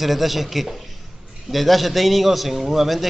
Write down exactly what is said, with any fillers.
El detalle es que, detalle técnico seguramente